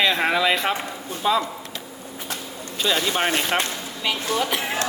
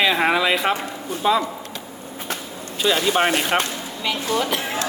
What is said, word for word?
อาหารอะไรครับคุณป้อมช่วยอธิบายหน่อยครับแมงกุด